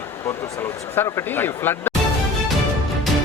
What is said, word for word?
కోరుతూ సెలవు సార్. ఒకటి ఫ్లడ్